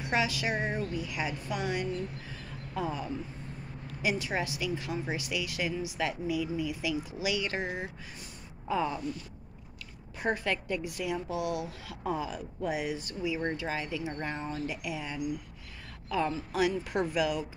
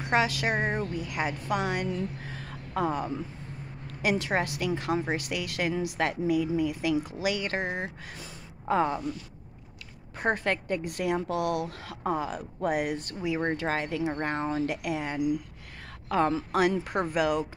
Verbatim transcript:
Crusher. We had fun, um, interesting conversations that made me think later. Um, perfect example uh, was we were driving around and um, unprovoked,